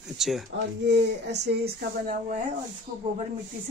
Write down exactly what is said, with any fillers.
अच्छा। और ये ऐसे इसका बना हुआ है और इसको गोबर मिट्टी से